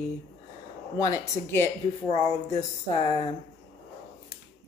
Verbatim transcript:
wanted to get before all of this uh,